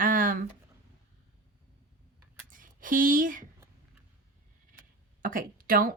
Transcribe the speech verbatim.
Um, he, okay, don't